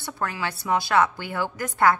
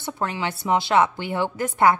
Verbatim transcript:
supporting my small shop. We hope this package